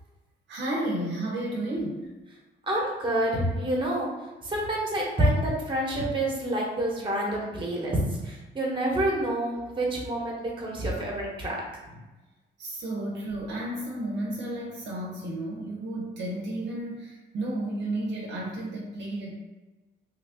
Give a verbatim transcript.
Hi, how are you doing? I'm good. You know, sometimes I think that friendship is like those random playlists. You never know which moment becomes your favorite track. So true. And some moments are like songs, you know, you didn't even know you needed until they played it.